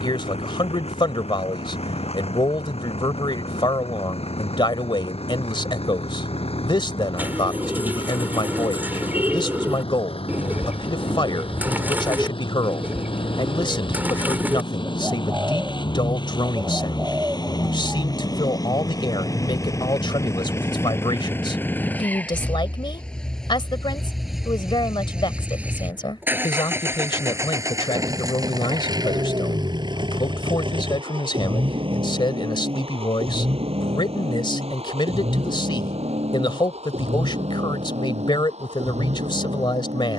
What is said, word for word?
Here's like a hundred thunder volleys, and rolled and reverberated far along, and died away in endless echoes. This, then, I thought, was to be the end of my voyage. This was my goal, a pit of fire into which I should be hurled. I listened, but heard nothing save a deep, dull, droning sound, which seemed to fill all the air and make it all tremulous with its vibrations. Do you dislike me? Asked the prince, who was very much vexed at this answer. His occupation at length attracted the roving eyes of Featherstone. He poked forth his head from his hammock and said in a sleepy voice, "Written this and committed it to the sea, in the hope that the ocean currents may bear it within the reach of civilized man."